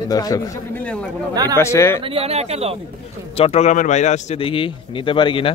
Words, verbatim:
দর্শক এই পাশে চট্টগ্রামের ভাইরা আসছে, দেখি নিতে পারি কিনা।